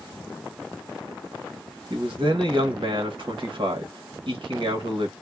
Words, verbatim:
He was then a young man of twenty-five, eking out a living.